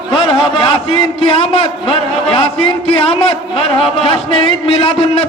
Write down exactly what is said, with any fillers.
मरहबा, यासीन की आमद, यासीन की आमद, जश्न ईद मिलादुन नबी।